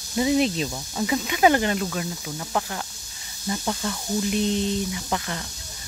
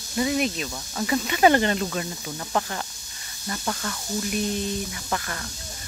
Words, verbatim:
Narinig niyo ba? Ang ganda talaga ng lugar na to. Napaka, napaka huli, napaka